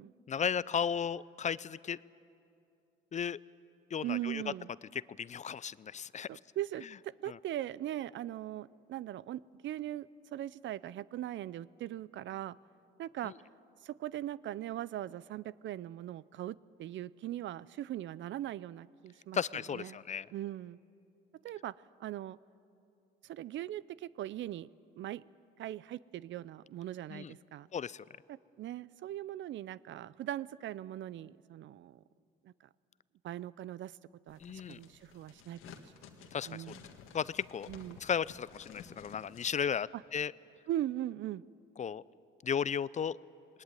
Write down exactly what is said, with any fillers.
長い間顔を買い続けるよううな余裕があったかん。って結構微妙かもしんないっすね。そうです。だだっうん。てね、あの、なんだろう、おん牛乳それ自体がひゃく何円で売ってるから、なんか、うん。そこでなんかね、わざわざさんびゃくえんのものを買うっていう気には、主婦にはならないような気します確かにそうですけどね。よね。うん。例えば、あの、それ牛乳って結構家に毎回入ってるようなものじゃないでうん、すか。そうですよね。だね、そういうものになんか、普段使いのものにその、なんか、倍のお金を出すってことはうーん。確かに主婦はしないかもしれない。確かにそうですね。また結構うん。うん。使い分けてたかもしんないすね。なんかなんかに種類ぐらいあっあ、てうんうんうん。こう、料理用と